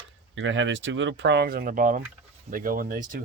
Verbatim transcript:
You're going to have these two little prongs on the bottom. They go in these two